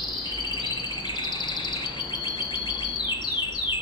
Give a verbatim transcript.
(no speech)